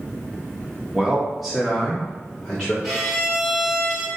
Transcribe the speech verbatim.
Well, said I, I tried.